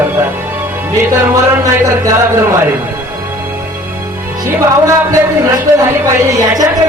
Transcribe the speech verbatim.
मी तर मरण नाही तर त्याला तर मारेल. ही भावना आपल्यातली नष्ट झाली पाहिजे याच्याकडे